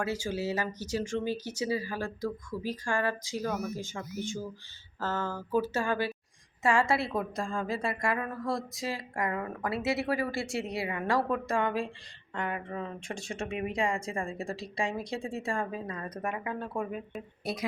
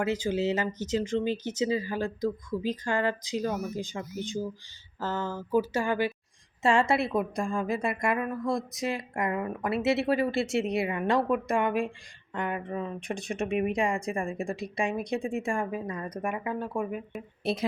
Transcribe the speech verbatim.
পরে চলে এলাম কিচেন রুমে। কিচেনের হালত তো খুবই খারাপ ছিল, আমাকে সব কিছু করতে হবে, তাড়াতাড়ি করতে হবে। তার কারণ হচ্ছে কারণ অনেক দেরি করে উঠেছি, এদিকে রান্নাও করতে হবে, আর ছোট ছোট বেবিরা আছে তাদেরকে তো ঠিক টাইমে খেতে দিতে হবে, নাহলে তো তারা কান্না করবে। এখানে